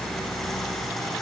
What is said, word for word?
(no speech)